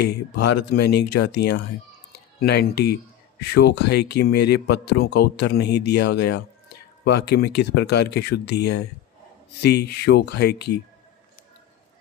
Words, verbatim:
ए भारत में अनेक जातियाँ हैं। नाइन्टी शोक है कि मेरे पत्रों का उत्तर नहीं दिया गया, वाक्य में किस प्रकार की शुद्धि है। सी शोक है कि